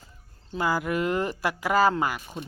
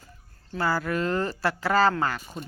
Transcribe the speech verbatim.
มารื้อตะกร้าหมากคุณ